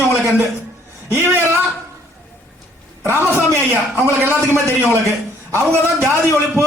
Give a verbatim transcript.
உங்களுக்கு வந்து ஈவேரா ராமசாமி ஐயா அவங்களுக்கு எல்லாத்துக்குமே தெரியும். உங்களுக்கு அவங்க தான் ஜாதி ஒழிப்பு